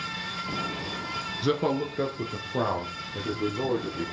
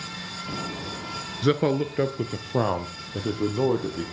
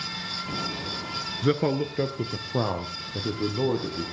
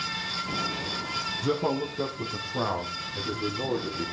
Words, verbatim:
Zephyr looked up with a frown at his enormity.